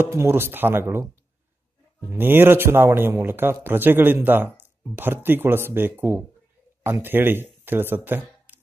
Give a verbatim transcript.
ಮೂವತ್ತ್ಮೂರು ಸ್ಥಾನಗಳು ನೇರ ಚುನಾವಣೆಯ ಮೂಲಕ ಪ್ರಜೆಗಳಿಂದ ಭರ್ತಿಗೊಳಿಸಬೇಕು ಅಂಥೇಳಿ ತಿಳಿಸುತ್ತೆ.